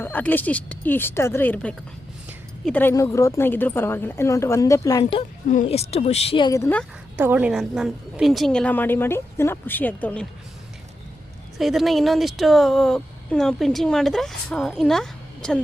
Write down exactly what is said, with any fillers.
At least ಇಷ್ಟು ಇಷ್ಟಾದರೂ ಇರಬೇಕು. ಈ ಥರ ಇನ್ನೂ ಗ್ರೋತ್ನಾಗಿದ್ದರೂ ಪರವಾಗಿಲ್ಲ. ಇಲ್ಲಿ ನೋಡಿರಿ ಒಂದೇ ಪ್ಲ್ಯಾಂಟ್ ಎಷ್ಟು ಬುಷಿಯಾಗಿ ಇದನ್ನು ತೊಗೊಂಡಿನಿ ಅಂತ ನಾನು ಪಿಂಚಿಂಗ್ ಎಲ್ಲ ಮಾಡಿ ಮಾಡಿ ಇದನ್ನು ಖುಷಿಯಾಗಿ ತೊಗೊಂಡಿನಿ. ಸೊ ಇದನ್ನು ಇನ್ನೊಂದಿಷ್ಟು ಪಿಂಚಿಂಗ್ ಮಾಡಿದರೆ ಇನ್ನೂ